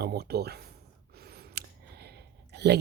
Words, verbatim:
a motor.